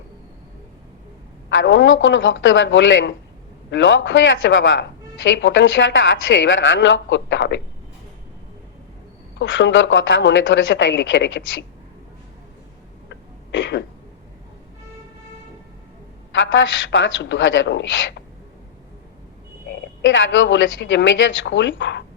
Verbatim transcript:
আর অন্য কোনো ভক্ত এবার বললেন, লক হয়ে আছে বাবা, সেই পোটেনশিয়ালটা আছে, এবার আনলক করতে হবে। খুব সুন্দর কথা, মনে ধরেছে তাই লিখে রেখেছি। সাতাশ পাঁচ দু হাজার উনিশ। এর আগেও বলেছি যে মেজর স্কুল